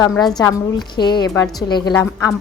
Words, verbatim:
আমরা জামরুল খেয়ে এবার চলে গেলাম আম